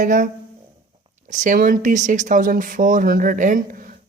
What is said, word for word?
आएगा seventy six thousand four hundred and